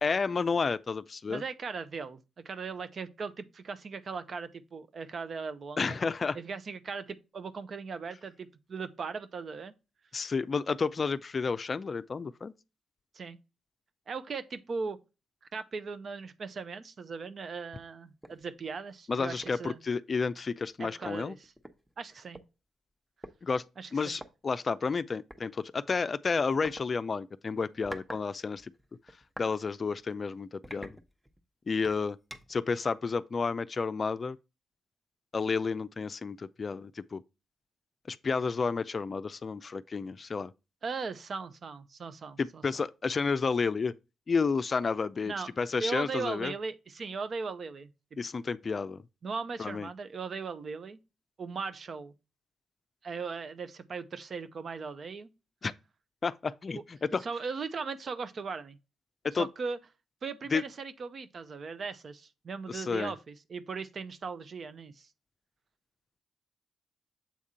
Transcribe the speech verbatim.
É, mas não é, estás a perceber? Mas é a cara dele. A cara dele é que ele tipo, fica assim com aquela cara, tipo, a cara dele é longa. Ele fica assim com a cara, tipo, a boca um bocadinho aberta, tipo, de parvo, estás a ver? Sim, mas a tua personagem preferida é o Chandler, então, do Friends? Sim. É o que é, tipo, rápido nos pensamentos, estás a ver? A, a dizer piadas. Mas achas que é porque te identificas-te é mais com ele? Disso. Acho que sim. Gosto, Acho que mas sim. Lá está, para mim tem, tem todos. Até, até a Rachel e a Mónica têm boa piada. Quando há cenas tipo delas, as duas têm mesmo muita piada. E uh, se eu pensar, por exemplo, no I Met Your Mother, a Lily não tem assim muita piada. Tipo, as piadas do I Met Your Mother são mesmo fraquinhas, sei lá. Uh, são, são, são, são. Tipo, são, pensa são. As cenas da Lily. You son of a bitch. Não, tipo, essas cenas, estás a ver? Lily. Sim, eu odeio a Lily. Tipo, isso não tem piada. No I Met Your Mother, eu odeio a Lily. O Marshall. Eu, deve ser pai o terceiro que eu mais odeio. então... só, eu literalmente só gosto do Barney. Então... Só que foi a primeira de... série que eu vi, estás a ver? Dessas, mesmo de The Office. E por isso tem nostalgia nisso.